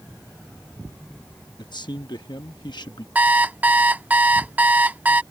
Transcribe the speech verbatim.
It seemed to him he should be